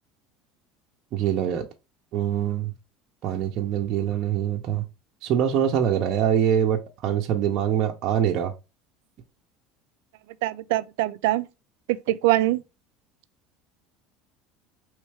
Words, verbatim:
गीला हो जाता। हम्म, पानी के अंदर गीला नहीं होता। सुना सुना सा लग रहा है यार ये, बट आंसर दिमाग में आ नहीं रहा। बता बता बता बता। टिक टिक वन।